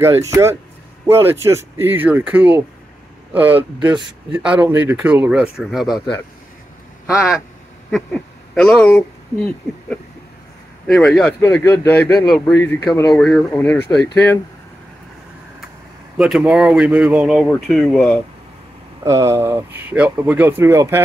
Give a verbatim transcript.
got it shut? Well, it's just easier to cool uh, this. I don't need to cool the restroom. How about that? Hi. Hello. Anyway, yeah, it's been a good day. Been a little breezy coming over here on Interstate ten. But tomorrow we move on over to, uh, uh, we go through El Paso.